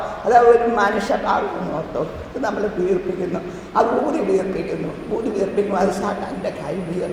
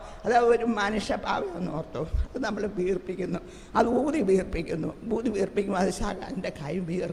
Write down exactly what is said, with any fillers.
അത് ഒരു മനുഷ്യഭാവമെന്ന് ഓർത്തു നമ്മൾ വീർപ്പിക്കുന്നു, അത് ഊതി വീർപ്പിക്കുന്നു, ഊതി വീർപ്പിക്കുമ്പോൾ അത് സാധാരണ കൈ വീർപ്പിക്കും.